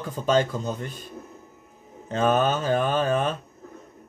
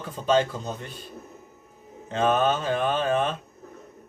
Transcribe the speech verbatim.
vorbeikommen, hoffe ich. Ja, ja, ja.